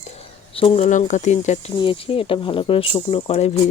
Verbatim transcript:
শুকনো লঙ্কা তিন চারটে নিয়েছি, এটা ভালো করে শুকনো করে ভেজে